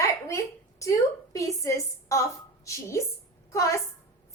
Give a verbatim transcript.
Start with two pieces of cheese. Cost